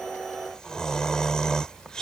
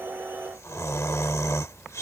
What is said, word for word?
(no speech)